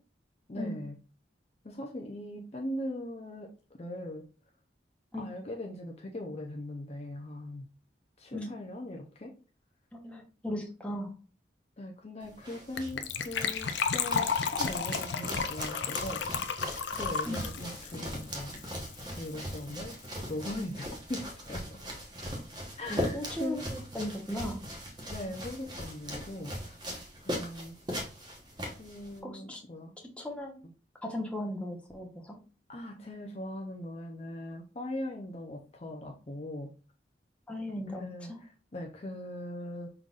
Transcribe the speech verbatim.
네. 사실 이 밴드를 네. 알게 된 지는 되게 오래됐는데, 한 칠, 음. 팔 년? 이렇게? 모르겠다. 네, 근데 그 밴드, 그때 처음 앨범을 되게 좋아했고, 그 앨범을 막 들으면서 들었었는데, 너무 호주 밴드구나. 네, 호주 밴드고, 음, 혹시 추, 뭐야? 추천할 가장 좋아하는 노래 있어요, 그래서? 아, 제일 좋아하는 노래는 Fire in the Water라고, Fire in the 그, Water? 네, 그